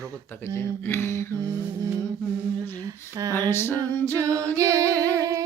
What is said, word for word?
모르겠다 그지? 말씀 중에